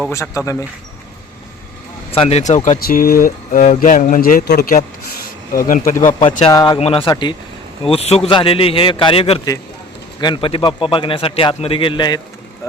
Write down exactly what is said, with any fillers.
बघू शकता तुम्ही चांदणी चौकाची गँग म्हणजे थोडक्यात गणपती बाप्पाच्या आगमनासाठी उत्सुक झालेली हे कार्यकर्ते गणपती बाप्पा बघण्यासाठी आतमध्ये गेलेले आहेत.